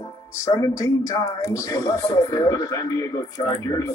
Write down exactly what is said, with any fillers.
seventeen times. The Buffalo Bills. The San Diego Chargers.